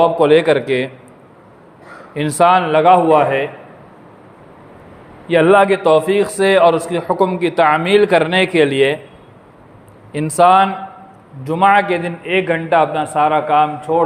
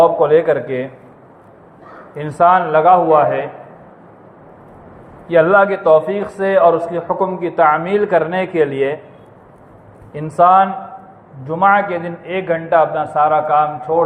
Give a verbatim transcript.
को लेकर के इंसान लगा हुआ है, ये अल्लाह की तौफ़ीक़ से और उसके हुक्म की तामील करने के लिए इंसान जुमा के दिन एक घंटा अपना सारा काम छोड़